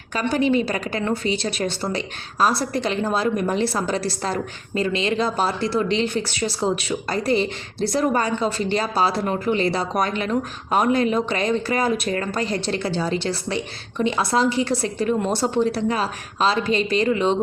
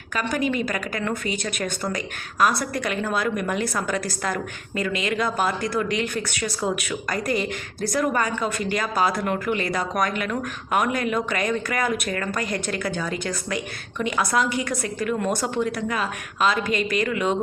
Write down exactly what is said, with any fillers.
Company మీ ప్రకటనను feature చేస్తుంది. ఆసక్తి కలిగిన వారు మిమ్మల్ని సంప్రదిస్తారు. మీరు నేరుగా పార్టీతో డీల్ ఫిక్స్ చేసుకోవచ్చు. అయితే రిజర్వ్ బ్యాంక్ ఆఫ్ ఇండియా పాత నోట్లు లేదా కాయిన్లను ఆన్లైన్లో క్రయ విక్రయాలు చేయడంపై హెచ్చరిక జారీ చేస్తుంది. కొన్ని అసాంఘిక శక్తులు మోసపూరితంగా ఆర్బీఐ పేరు లోగో